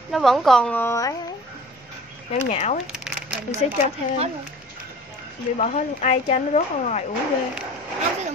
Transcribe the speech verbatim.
Nó vẫn còn ấy nhão nhão ấy. Mình sẽ cho thêm. Bị bỏ hết luôn. Ai cho nó rớt ra ngoài uổng ghê.